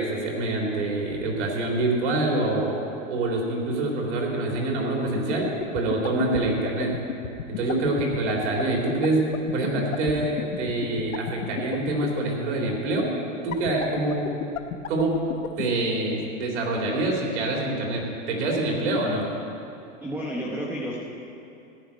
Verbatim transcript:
social mediante educación virtual o, o los, incluso los profesores que nos enseñan a uno presencial, pues lo toman de la internet. Entonces yo creo que con la salida, ¿tú crees, por ejemplo, a ti te, te afectarían temas, por ejemplo, del empleo? ¿Tú qué, cómo, cómo te desarrollarías si quedaras en internet? ¿Te quedas sin empleo o no? Bueno, yo creo que yo